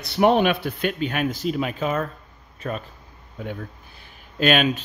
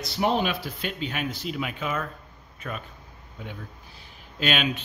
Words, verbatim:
It's small enough to fit behind the seat of my car, truck, whatever. And